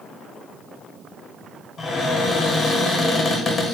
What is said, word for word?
(no speech)